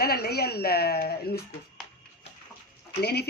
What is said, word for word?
اللي هي المسكوف، لان في